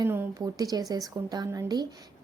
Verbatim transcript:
నేను పూర్తి చేసేసుకుంటానండి.